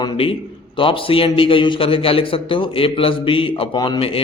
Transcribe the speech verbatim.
D, तो आप सी and D का यूज करके क्या लिख सकते हो, ए प्लस बी अपॉन में ए